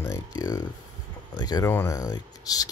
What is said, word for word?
I give, like, I don't want to, like,